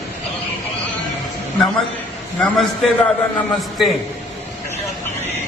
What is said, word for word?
नमस्ते दादा, नमस्ते.